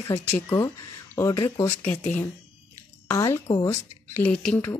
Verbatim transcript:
खर्चे को order cost कहते हैं। All cost relating to